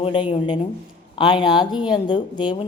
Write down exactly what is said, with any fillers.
దేవుడై ఉండెను. ఆయన ఆది యందు దేవుని